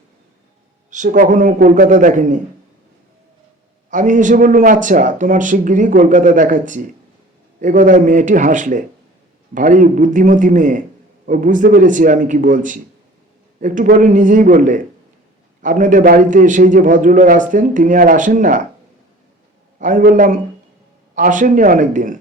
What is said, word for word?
সে কখনো কলকাতা দেখেনি। আমি হেসে বললুম, আচ্ছা, তোমার শিগগিরই কলকাতা দেখাচ্ছি। এ কথায় মেয়েটি হাসলে। ভারী বুদ্ধিমতী মেয়ে, ও বুঝতে পেরেছে আমি কি বলছি। একটু পরে নিজেই বললে, আপনাদের বাড়িতে সেই যে ভদ্রলোক আসতেন তিনি আর আসেন না? আমি বললাম, আসেননি অনেক দিন।